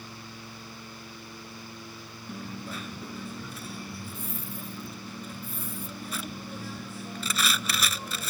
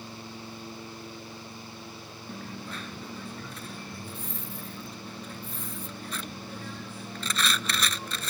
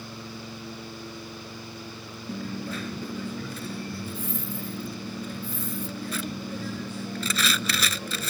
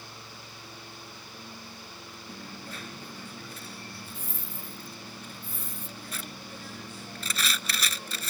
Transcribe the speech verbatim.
(no speech)